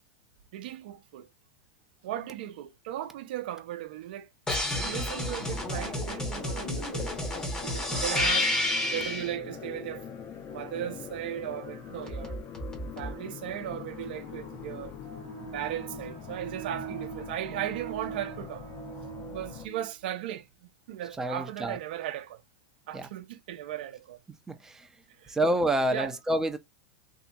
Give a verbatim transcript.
Did you cook food? What did you cook? Talk which you're comfortable. Like listen to it like can I ask whether you like to stay with your mother's side or with no your family side or maybe like with your parents' side. So I was just asking difference. I I didn't want her to talk because she was struggling. Struggling to After that, I talk. never had a call. Yeah. After that, I never had a call. So uh, Yeah. let's go with